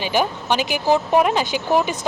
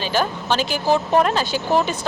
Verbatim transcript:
এটা অনেকে কোট পরে না, সে কোট